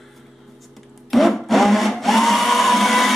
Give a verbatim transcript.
(no speech)